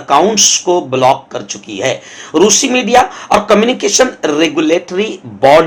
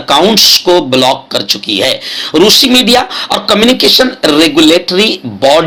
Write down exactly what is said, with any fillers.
Accounts को block कर चुकी है। रूसी मीडिया और कम्युनिकेशन रेगुलेटरी बॉडी